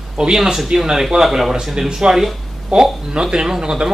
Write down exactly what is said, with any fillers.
O bien no se tiene una adecuada colaboración del usuario, o no tenemos, no contamos